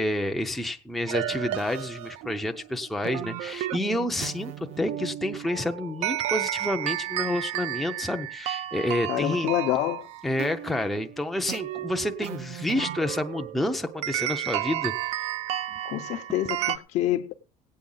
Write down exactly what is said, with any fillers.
é, esses, minhas atividades, os meus projetos pessoais, né? E eu sinto até que isso tem influenciado muito positivamente no meu relacionamento, sabe? É, é, Cara, tem... muito legal. É, cara, então, assim, você tem visto essa mudança acontecer na sua vida? Com certeza, porque